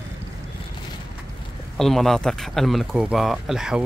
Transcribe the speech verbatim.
المناطق المنكوبة الحول